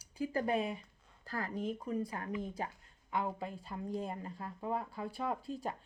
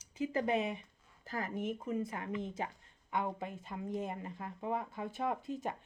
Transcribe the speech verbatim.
ทิตาแบร์ถาดนี้คุณสามีจะเอาไปทำแยมนะคะเพราะว่าเขาชอบที่จะ